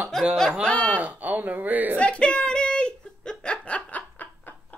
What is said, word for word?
The huh on the real security.